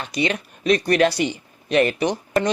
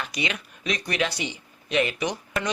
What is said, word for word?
akhir likuidasi, yaitu penutup